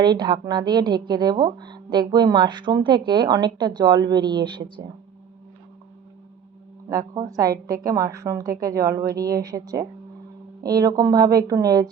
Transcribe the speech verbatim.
এই ঢাকনা দিয়ে ঢেকে দেব। দেখবো এই মাশরুম থেকে অনেকটা জল বেরিয়ে এসেছে। দেখো সাইড থেকে মাশরুম থেকে জল বেরিয়ে এসেছে। এইরকম ভাবে একটু নেড়ে